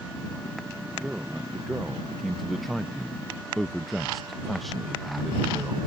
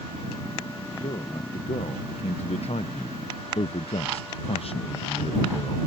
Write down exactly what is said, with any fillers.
Girl after girl came to the tribune, overdressed, fashionable little girl.